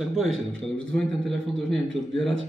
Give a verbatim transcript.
Tak boję się na przykład, już dzwoni ten telefon, to już nie wiem, czy odbierać.